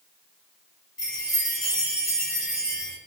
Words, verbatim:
(no speech)